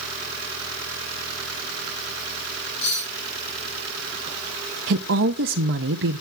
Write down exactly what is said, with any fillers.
Can all this money be